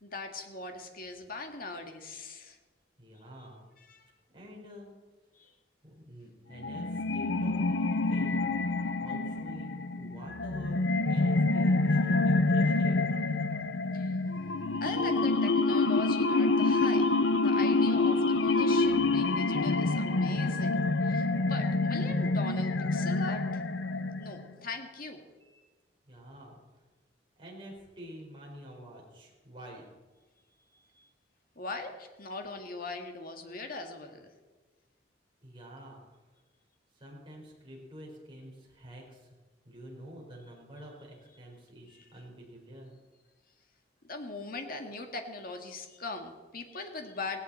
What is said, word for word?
That's what scares bank nowadays. And uh, mm, N F T token also in what uh, N F T is still interested. I like the technology, not the hype. The idea of the ownership being digital is amazing. But million dollar pixel art? No, thank you. Yeah, N F T mania was wild. While not only wild, it was weird as well. Yeah, sometimes crypto scams hacks. Do you know the number of scams is unbelievable? The moment a new technologies come, people with bad